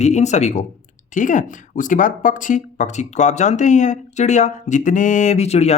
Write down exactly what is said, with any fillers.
इन सभी को, ठीक है। उसके बाद पक्षी, पक्षी को आप जानते ही हैं, चिड़िया, जितने भी चिड़िया